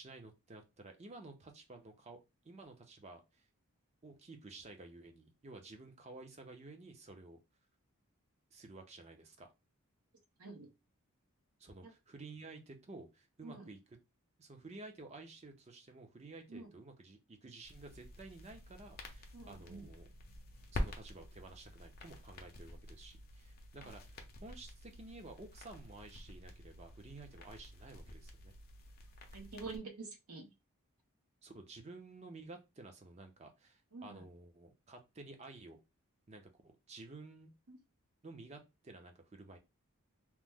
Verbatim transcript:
しないのってなったら、今の立場の顔、今の立場をキープしたいがゆえに、要は自分可愛さがゆえにそれをするわけじゃないですか。はい。その不倫相手とうまくいく、その不倫相手を愛してるとしても、不倫相手とうまくいく自信が絶対にないから、うん、あのその立場を手放したくないとも考えているわけですし、だから本質的に言えば奥さんも愛していなければ不倫相手も愛してないわけですよね。自分で好き。そう、自分の身勝手なそのなんか、うん、あの勝手に愛をなんかこう自分の身勝手ななんか振る舞い